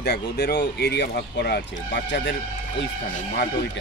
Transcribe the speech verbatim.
দেখো ওদেরও এরিয়া ভাগ করা আছে, বাচ্চাদের ওই স্থানে মাঠ ওইটা।